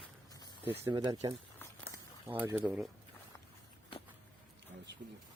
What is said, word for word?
teslim ederken ağaca doğru